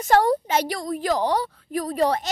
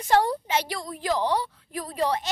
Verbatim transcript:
xấu đã dụ dỗ, dụ dỗ